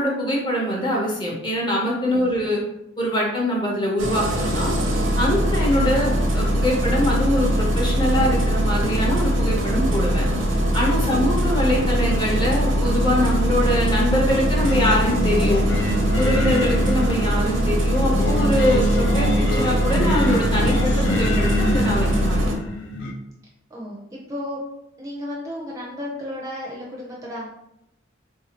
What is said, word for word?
நம்மளோட புகைப்படம் வந்து அவசியம். ஏன்னா நமக்குன்னு ஒரு ஒரு வட்டம் நம்ம அதில உருவாக்கணும்னா, அங்க என்னோட அ புகைப்படம் அதுவும் ஒரு ப்ரொஃபஷனலா இருக்கிற மாதிரியான ஒரு புகைப்படம் போடுவேன். ஆனா சமூக வலைத்தளங்கள்ல பொதுவா நம்மளோட நண்பர்களுக்கு நம்ம யாருன்னு தெரியும். உறவினர்களுக்கு நம்ம யாருன்னு தெரியும். அப்போ ஒரு ப்ரொஃபைல் பிக்சரா கூட நான் என்னோட தனிப்பட்ட புகைப்படத்த வந்து நான் வைக்க மாட்டேன். ஓ! இப்போ நீங்க வந்து உங்க நண்பர்களோட இல்ல குடும்பத்தோட